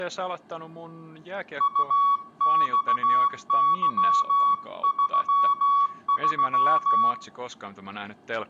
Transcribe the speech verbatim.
edes aloittanut mun jääkiekko-faniuteni niin oikeastaan Minnesotan kautta, että ensimmäinen lätkämatsi koskaan, mitä mä nähnyt telkkarista